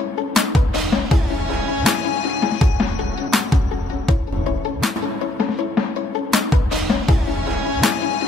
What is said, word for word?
(no speech)